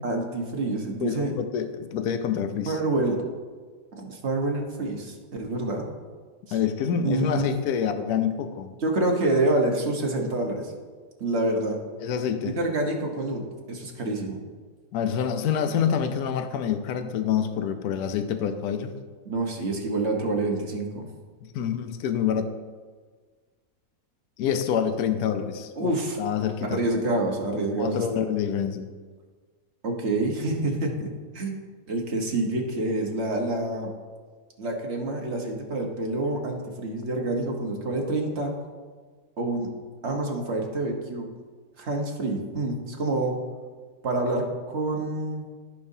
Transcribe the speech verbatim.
Antifreeze, dice Prote- protege contra el frizz. Farewell, Farewell and Freeze, es verdad. A ver, es que es un, es un aceite orgánico con... Yo creo que debe valer sus sesenta dólares, la verdad. Es aceite. Es orgánico con U, eso es carísimo. A ver, suena, suena, suena también que es una marca medio cara, entonces vamos por, por el aceite para el cabello. No, sí, es que igual el otro vale veinticinco. Ujú, Es que es muy barato. Y esto vale treinta dólares. Uf, Está cerquita. arriesgados, cuatro arriesgados. dólares de diferencia. Ok. El que sigue, que es la, la, la crema, el aceite para el pelo antifreeze de orgánico con luz que vale treinta. O un Amazon Fire T V Cube Hands Free. Mm, es como para hablar con